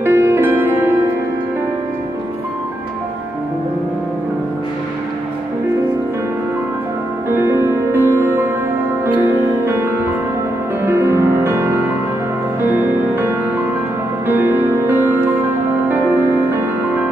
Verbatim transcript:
(no speech)